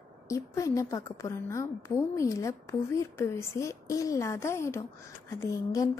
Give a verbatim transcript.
இப்போ என்ன பார்க்க போகிறோன்னா பூமியில் புவியீர்ப்பு விசையே இல்லாத இடம். அது எங்கேன்னு